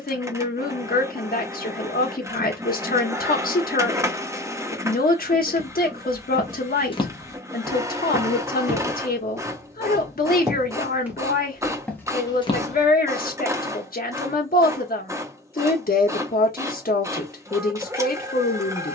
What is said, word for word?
Everything in the room Girk and Baxter had occupied was turned topsy-turvy. No trace of Dick was brought to light until Tom looked under the table. "I don't believe your yarn, boy. They look like very respectable gentlemen, both of them." Third day the party started, heading straight for Ulundi.